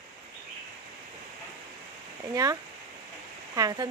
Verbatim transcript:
Đây nhá. Hàng thân